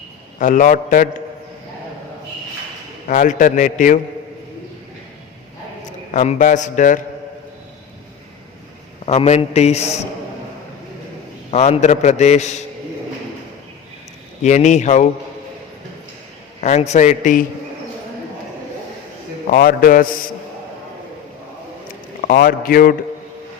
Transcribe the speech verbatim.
allotted, alternative, ambassador, amenities, Andhra Pradesh, anyhow, anxiety, orders, argued,